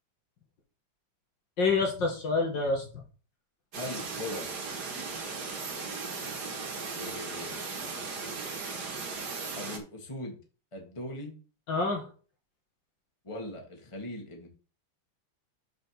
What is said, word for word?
ايه يا اسطى السؤال ده يا اسطى؟ ايوه هو ده. ابو الاسود الدولي اه. ولا الخليل ابن